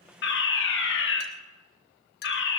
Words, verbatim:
(no speech)